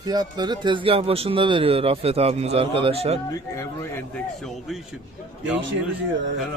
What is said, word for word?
Fiyatları tezgah başında veriyor Rafet abimiz arkadaşlar. Günlük euro endeksi olduğu için değişebiliyor. Evet.